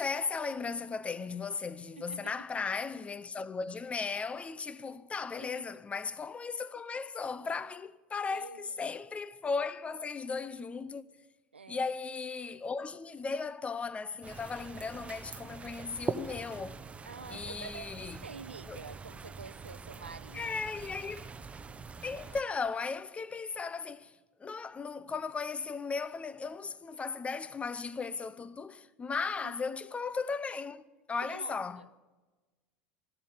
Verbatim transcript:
essa é a lembrança que eu tenho de você, de você na praia, vivendo sua lua de mel e tipo, tá, beleza, mas como isso começou? Pra mim, parece que sempre foi vocês dois juntos. E aí, hoje me veio à tona, assim, eu tava lembrando, né, de como eu conheci o meu. E... É, e aí... Então, aí eu fiquei pensando assim, no, no, como eu conheci o meu, eu falei, eu não, não faço ideia de como a Gi conheceu o Tutu, mas eu te conto também. Olha só.